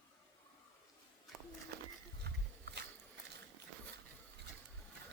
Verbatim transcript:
(no speech)